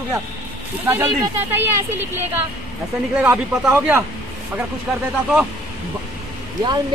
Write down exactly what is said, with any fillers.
इतना जल्दी पता था ये ऐसे निकलेगा, ऐसे निकलेगा। अभी पता हो गया, अगर कुछ कर देता तो यार।